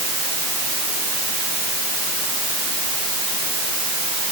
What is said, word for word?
(no speech)